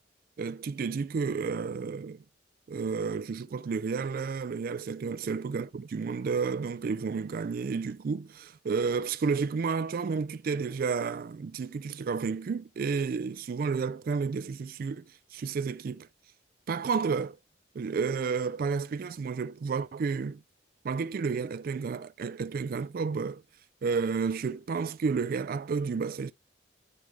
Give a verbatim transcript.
Euh, tu te dis que euh, euh, je joue contre le Real. Le Real, c'est un- c'est le plus grand club du monde, donc ils vont me gagner. Et du coup, euh, psychologiquement, toi-même, tu t'es déjà dit que tu seras vaincu. Et souvent, le Real prend le dessus sur, sur, sur ces équipes. Par contre, euh, par expérience, moi, je vois que malgré que le Real est un grand, est est un grand club, euh, je pense que le Real a peur du Barça